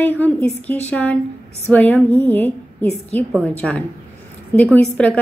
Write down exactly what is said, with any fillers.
हम इसकी शान, स्वयं ही ये इसकी पहचान। देखो इस प्रकार